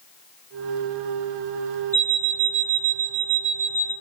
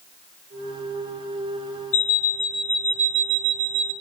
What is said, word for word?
(no speech)